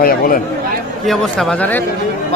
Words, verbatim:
ভাইয়া বলেন কি অবস্থা বাজারের?